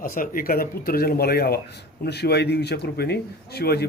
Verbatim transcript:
असा एखादा पुत्र जन्माला यावा म्हणून शिवाई देवीच्या कृपेने शिवाजी